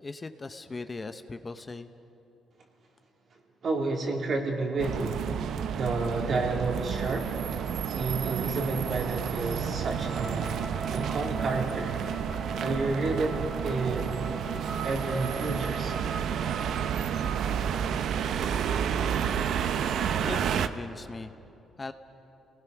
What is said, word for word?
Is it as witty as people say? Oh, it's incredibly witty. The dialogue is sharp, and Elizabeth Bennet is such an iconic character. I reread it in every futures. Convince me. I'll